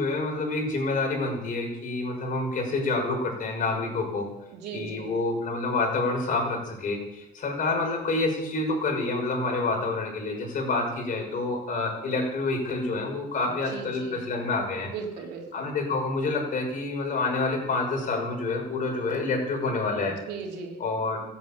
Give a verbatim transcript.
जो है मतलब एक ज़िम्मेदारी बनती है कि मतलब हम कैसे जागरूक करते हैं नागरिकों को जी, कि जी। वो अपना मतलब वातावरण साफ रख सके। सरकार मतलब कई ऐसी चीज़ें तो कर रही है मतलब हमारे वातावरण के लिए। जैसे बात की जाए तो अ, इलेक्ट्रिक व्हीकल जो है वो काफ़ी जी, आजकल जी। प्रचलन में आ गए हैं। बिल्कुल, बिल्कुल। आपने देखा होगा मुझे लगता है कि मतलब आने वाले पाँच दस सालों में जो है पूरा जो है इलेक्ट्रिक होने वाला है। जी, जी। और